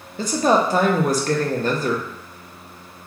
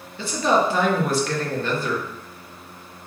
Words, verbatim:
It's about time he was getting another.